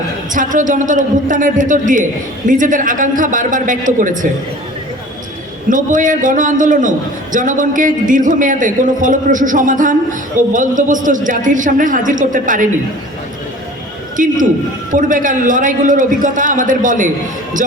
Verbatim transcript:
ছাত্র জনতার অভ্যুত্থানের ভেতর দিয়ে নিজেদের আকাঙ্ক্ষা বারবার ব্যক্ত করেছে। নব্বইয়ের গণ আন্দোলনও জনগণকে দীর্ঘমেয়াদে কোনো ফলপ্রসূ সমাধান ও বন্দোবস্ত জাতির সামনে হাজির করতে পারেনি। কিন্তু পূর্বেকার লড়াইগুলোর অভিজ্ঞতা আমাদের বলে